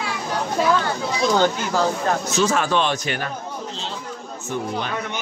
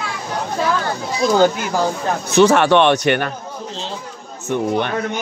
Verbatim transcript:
不同的地方价。薯塔多少钱呢？十五。十五万。